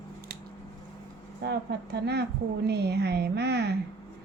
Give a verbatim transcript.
เจ้าพัฒนาครูนี่ให้มา